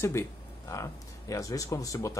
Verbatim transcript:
receber, tá? E às vezes quando você botar